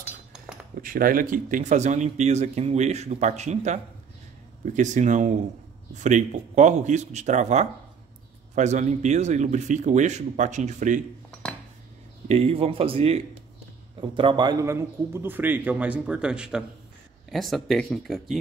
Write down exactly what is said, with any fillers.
Vou tirar ele aqui. Tem que fazer uma limpeza aqui no eixo do patinho, tá? Porque senão o freio corre o risco de travar. Faz uma limpeza e lubrifica o eixo do patinho de freio. E aí vamos fazer o trabalho lá no cubo do freio, que é o mais importante, tá? Essa técnica aqui